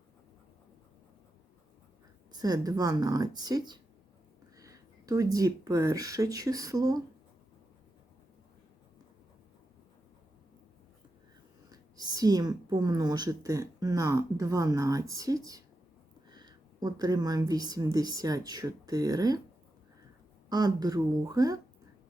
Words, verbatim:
Це дванадцять. Тоді перше число. сім помножити на дванадцять. Отримаємо вісімдесят чотири. А друге